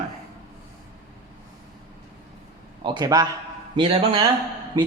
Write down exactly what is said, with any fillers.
โอเคป่ะมีอะไรบ้างนะมี